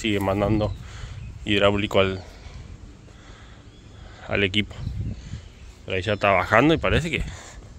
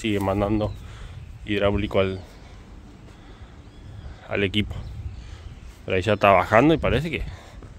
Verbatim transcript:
sigue mandando hidráulico al, al equipo. Pero ahí ya está bajando y parece que